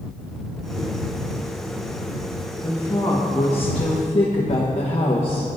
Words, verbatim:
The thought was to think about the house.